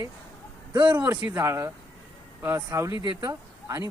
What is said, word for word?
दरवर्षी झाड सावली देतं आणि